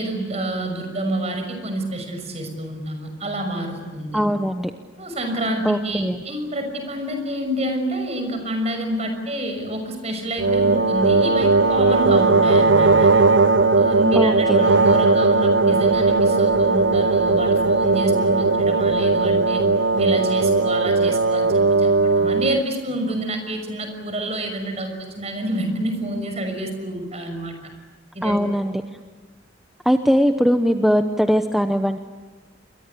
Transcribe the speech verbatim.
ఆహ్, దుర్గమ్మ వారికి కొన్ని స్పెషల్స్ చేస్తూ ఉంటాము. అలా మారుతుంది. అవునండి. సంక్రాంతికి ఓకే. ఈ ప్రతి పండగకి ఏంటి అంటే ఇంక పండగని బట్టి ఒక స్పెషల్ అయితే ఉంటుంది. ఇవైతే కామన్‌గా ఉంటాయన్నమాట. ఆహ్, ఓకే. మీరన్నట్లు దూరంగా ఉన్నప్పుడు నిజంగానే మిస్ అవుతూ ఉంటారు. వాళ్ళు ఫోను చేసి చూపించడమా, లేదు అంటే ఇలా చేసుకో, అలా చేసుకో అని చెప్పి చెప్పడమా, నేర్పిస్తూ ఉంటుంది. నాకు ఈ చిన్న కూరల్లో ఏదైనా డౌటొచ్చినా గానీ వెంటనే ఫోను చేసి అడిగేస్తూ ఉంటా అనమాట. ఇదే అవునండి. అయితే ఇప్పుడు మీ బర్త్‌డేస్ కానివ్వండి